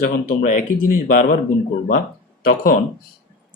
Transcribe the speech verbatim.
যখন তোমরা একই জিনিস বারবার গুণ করবা তখন